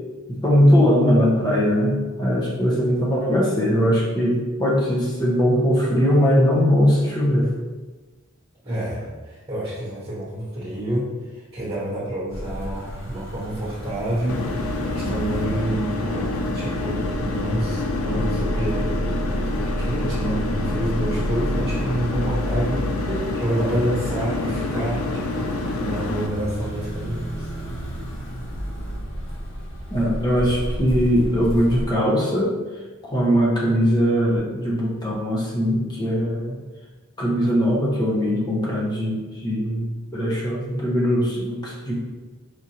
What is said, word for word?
fica muito longa da praia, né? Aí acho que vai ser muita bagaceira. Eu acho que pode ser bom com frio, mas não bom se chover. É, eu acho que vai ser bom com frio, que dá, dá pra usar de uma forma confortável, mas também, tipo, não, não super quente, né? Frio gostoso, mas tipo, confortável, que vai dar pra dançar e ficar, tipo, na moderação das coisas. É, eu acho que eu vou de calça com uma camisa de botão assim, que é camisa nova que eu amei comprar de, de brechó no primeiro Lux de